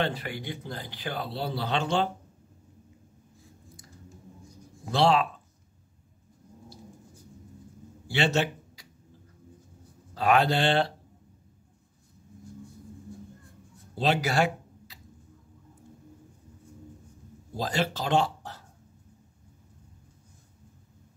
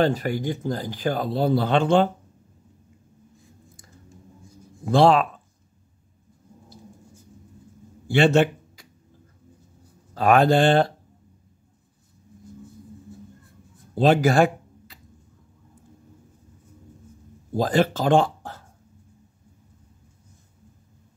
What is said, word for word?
فايدتنا إن شاء الله النهاردة ضع يدك على وجهك واقرأ